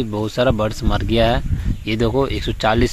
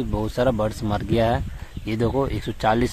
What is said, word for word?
बहुत सारा बर्ड्स मर गया है। ये देखो एक सौ चालीस